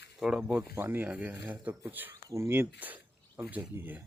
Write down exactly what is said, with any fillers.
थोड़ा बहुत पानी आ गया है तो कुछ उम्मीद अब जगी है।